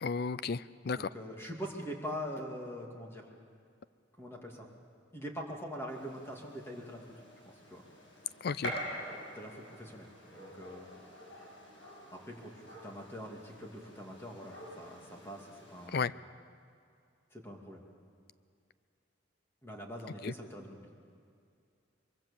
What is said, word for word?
OK, Donc, d'accord. heu, je suppose qu'il est pas, heu, comment dire? Comment on appelle ça? Il est pas conforme à la réglementation des tailles de téléphone, je pense, tu vois? OK. Téléfoot professionnel. Donc, heu, après pour du foot amateur, les petits clubs de foot amateur, voilà, ça ça passe, c'est pas un Ouais. c'est pas un problème. Mais à la base, en effet, OK. c'est un terrain de rugby.